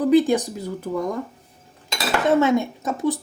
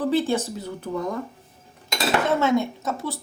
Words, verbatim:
Обід я собі зготувала. Це в мене капуста.